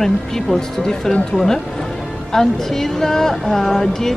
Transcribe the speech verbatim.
different peoples to different owner until uh, the